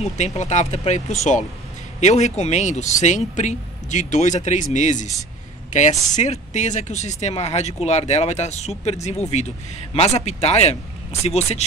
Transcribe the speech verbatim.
mesmo tempo ela está apta para ir para o solo. Eu recomendo sempre de dois a três meses, que aí é certeza que o sistema radicular dela vai estar super desenvolvido. Mas a pitaia, se você